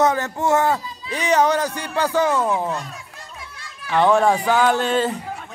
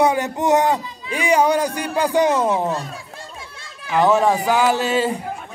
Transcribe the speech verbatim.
La empuja y ahora sí pasó. Ahora sale